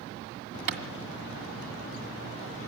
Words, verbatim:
(no speech)